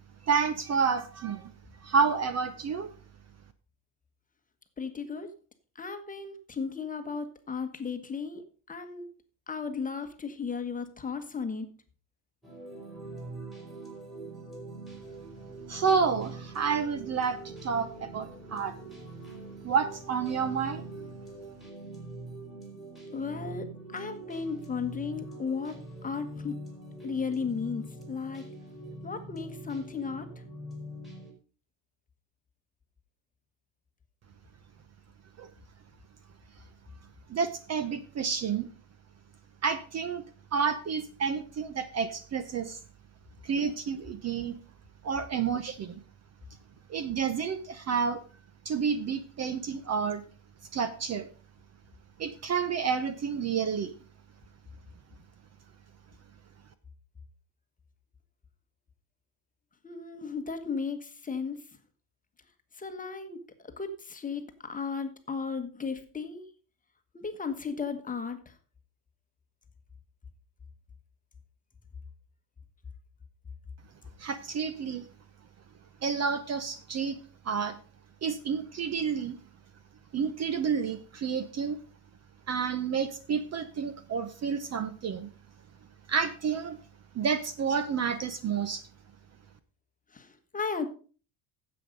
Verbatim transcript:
Thanks for asking. How about you? Pretty good. I've been thinking about art lately and I would love to hear your thoughts on it. Oh, I would love to talk about art. What's on your mind? Well, I've been wondering what art really means. Like, what makes something art? That's a big question. I think art is anything that expresses creativity or emotion. It doesn't have to be big painting or sculpture. It can be everything really. Hmm, that makes sense. So, like, could street art or graffiti be considered art? Absolutely. A lot of street art is incredibly incredibly creative and makes people think or feel something. I think that's what matters most. I